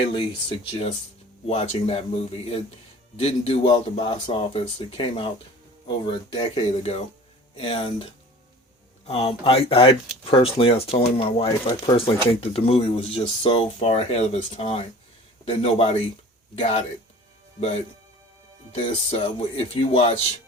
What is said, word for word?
highly suggest watching that movie. It didn't do well at the box office. It came out over a decade ago, and um, I, I personally, I was telling my wife, I personally think that the movie was just so far ahead of its time that nobody got it. But this, uh, if you watch